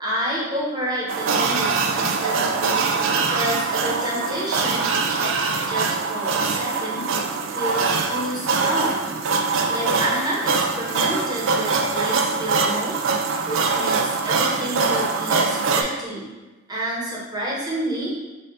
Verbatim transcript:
I overwrite the presentation just for a second to use form. When Anna is presented with this video, which means everything will be as pretty. And surprisingly,